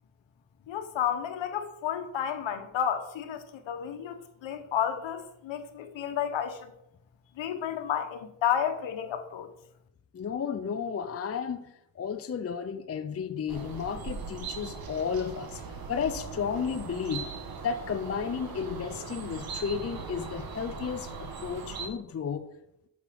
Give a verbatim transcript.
You're sounding like a full time mentor. Seriously, the way you explain all this makes me feel like I should rebuild my entire trading approach. No, no, I am also learning every day. The market teaches all of us. But I strongly believe that combining investing with trading is the healthiest approach you grow.